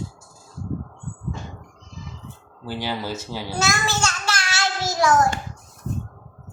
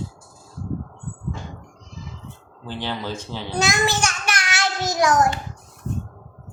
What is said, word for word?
Mười nhà mới sinh nhật nhỉ? Nó mình đã đã ai đi rồi.